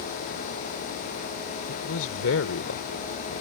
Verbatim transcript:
It was very lucky.